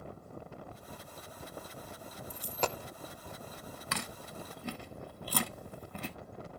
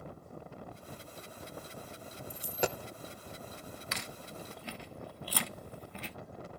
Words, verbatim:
(no speech)